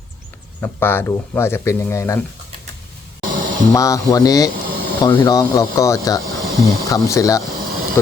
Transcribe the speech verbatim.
น้ำปลาดูว่าจะเป็นยังไงนั้นมาวันนี้พ่อแม่พี่น้องเราก็จะนี่ทำเสร็จแล้วตัว